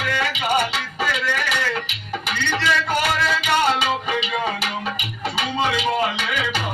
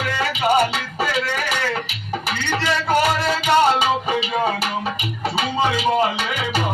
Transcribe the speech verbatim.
गाल तेरे, डीजे गोरे गालों पे जन्म झूमर वाले।